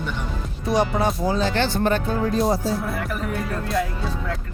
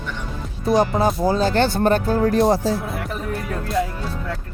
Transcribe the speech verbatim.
ਤੂੰ ਆਪਣਾ ਫੋਨ ਲੈ ਕੇ ਸਮਰੈਕਲ ਵੀਡੀਓ ਵਾਸਤੇ ਸਮਰੈਕਲ ਵੀਡੀਓ ਵੀ ਆਏਗੀ ਸਮਰੈਕਲ